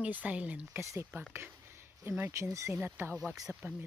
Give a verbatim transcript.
Silent kasi pag emergency na tawag sa pamilya.